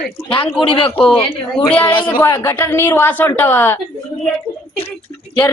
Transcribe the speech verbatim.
ಹೆಂಗ್ ಕುಡಿಬೇಕು? ಕುಡಿಯೋಳಿಗೆ ಗಟರ್ ನೀರ್ ವಾಸ ಹೊಂಟವ.